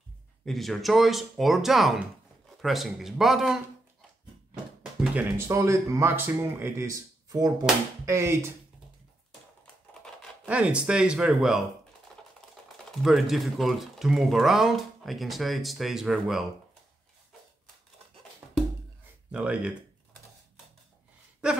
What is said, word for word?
It is your choice, or down. Pressing this button, we can install it. Maximum it is four point eight, and it stays very well. Very difficult to move around. I can say it stays very well. I like it. Definitely